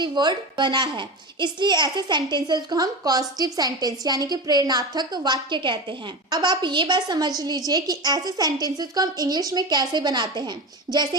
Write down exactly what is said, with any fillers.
Word बना है, इसलिए ऐसे सेंटेंसेस को हम पॉजिटिव सेंटेंस यानी कि प्रेरणात्मक वाक्य कहते हैं। अब आप ये बात समझ लीजिए कि ऐसे सेंटेंसेस को हम इंग्लिश में कैसे बनाते हैं। जैसे